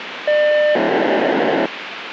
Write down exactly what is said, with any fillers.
(no speech)